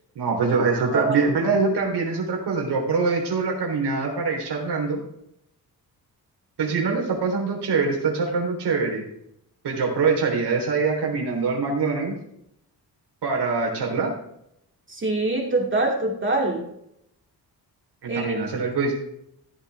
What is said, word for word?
No, pues yo, eso también, bueno, eso también es otra cosa. Yo aprovecho la caminada para ir charlando. Pues si uno le está pasando chévere, está charlando chévere, pues yo aprovecharía esa ida caminando al McDonald's para charlar, Sí, total, total. que también Eh, hacer algo distinto.